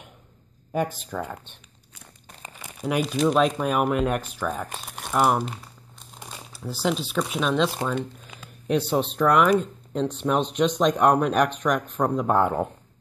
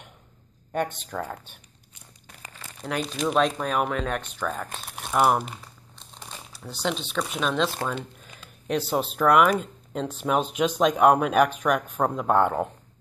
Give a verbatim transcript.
extract. And I do like my almond extract. Um, the scent description on this one is so strong and smells just like almond extract from the bottle.